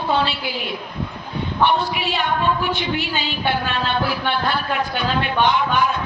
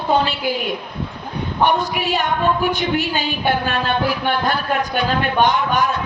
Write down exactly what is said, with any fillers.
पाने के लिए, और उसके लिए आपको कुछ भी नहीं करना, ना कोई इतना धन खर्च करना। मैं बार बार